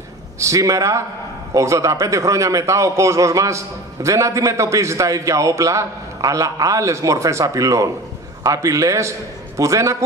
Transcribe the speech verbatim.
Σήμερα, ογδόντα πέντε χρόνια μετά, ο κόσμος μας δεν αντιμετωπίζει τα ίδια όπλα, αλλά άλλες μορφές απειλών. Απειλές που δεν ακούν